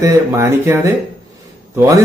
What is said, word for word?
മാനിക്കാതെ തോന്നി